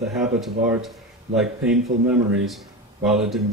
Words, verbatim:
the habit of art like painful memories while it